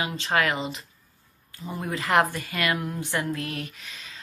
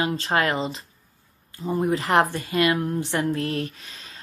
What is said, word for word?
young child, when we would have the hymns and the